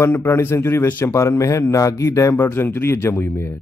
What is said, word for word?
वन्य प्राणी century waste Champaran में है। नागी डैम बर्ड सेंचुरी ये जमुई में है।